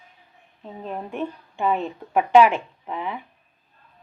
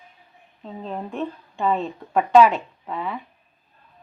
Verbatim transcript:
இங்கே வந்து டாய் இருக்குது, பட்டாடை. இப்போ